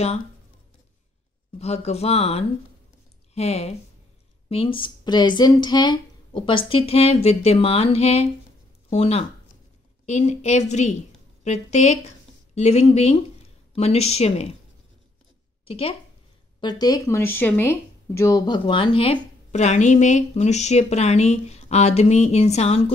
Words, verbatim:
भगवान है means present है, उपस्थित है, विद्यमान है, होना। इन एवरी प्रत्येक लिविंग बीइंग मनुष्य में, ठीक है, प्रत्येक मनुष्य में जो भगवान है, प्राणी में, मनुष्य, प्राणी, आदमी, इंसान,